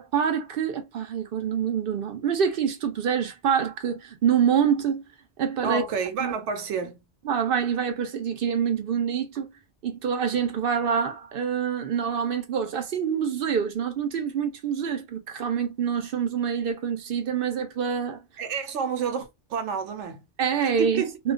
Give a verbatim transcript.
parque, epá, agora não me lembro do nome, mas aqui se tu puseres parque no monte, aparece, Ok, vai-me aparecer. ah, vai, e vai aparecer, e aquilo é muito bonito e toda a gente que vai lá ah, normalmente gosta. Assim de museus, nós não temos muitos museus, porque realmente nós somos uma ilha conhecida, mas é pela. É, é só o Museu do Ronaldo, não é? É isso.